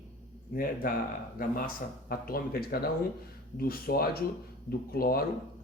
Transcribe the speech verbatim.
né, da, da massa atômica de cada um, do sódio, do cloro